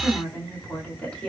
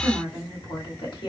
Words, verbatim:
Marvin reported that he